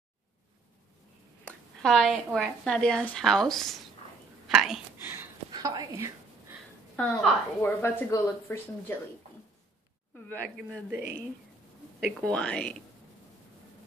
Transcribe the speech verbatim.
Hi, we're at Nadia's house. Hi. Hi. Um, Hi. We're about to go look for some jelly beans. Back in the day. Like, why?